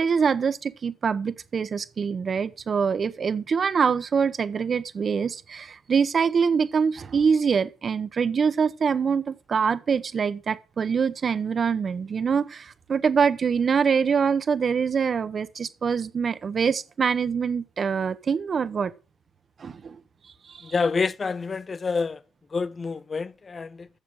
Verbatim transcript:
encourages others to keep public spaces clean, right? So if everyone household segregates waste, recycling becomes easier and reduces the amount of garbage like that pollutes the environment. You know, what about you? In our area also there is a waste disposal waste management uh, thing or what? Yeah, waste management is a good movement, and